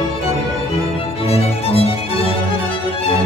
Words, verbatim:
(no speech)